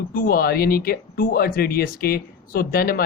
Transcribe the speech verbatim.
to are यानी कि to earth radius के, सो देन